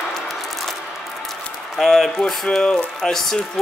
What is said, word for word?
I prefer, I still